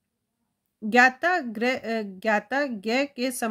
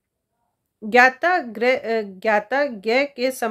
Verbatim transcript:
ज्ञाता ज्ञाता ज्ञ के